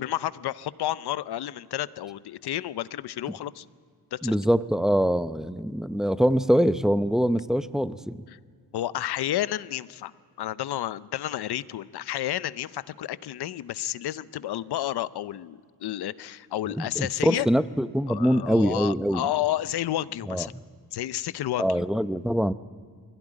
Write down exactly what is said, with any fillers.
بالمعنى حرف بيحطوا على النار اقل من ثلاث او دقيقتين وبعد كده بيشيلوه خلاص. بالظبط اه يعني يعتبر ما استواش، هو من جوه ما استواش خالص يعني. هو احيانا ينفع، انا ده اللي انا ده اللي انا قريته، ان احيانا ينفع تاكل اكل ني بس لازم تبقى البقره او ال او الاساسيه الصوص نفسه يكون مضمون قوي قوي قوي اه زي الواجيو مثلا، زي ستيك الواجيو. اه الواجيو طبعا